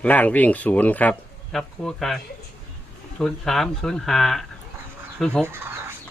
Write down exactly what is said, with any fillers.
ล่างวิ่งศูนย์ครับจับคู่กันศูนย์สามศูนย์ห้าศูนย์หก